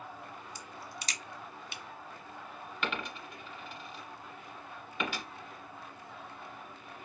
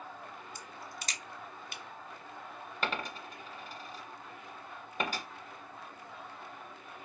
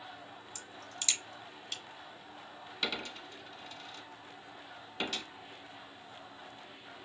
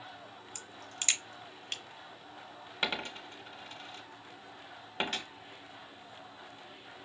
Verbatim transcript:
(no speech)